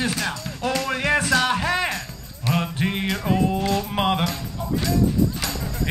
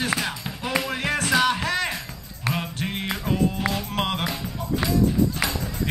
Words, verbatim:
Now. Oh, yes, I had a dear old mother.